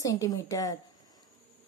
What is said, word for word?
centimeter.